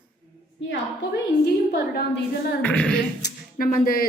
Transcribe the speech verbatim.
ஏ அப்பவே இங்கேயும் பாருடா அந்த இதெல்லாம் இருந்துச்சு. நம்ம அந்த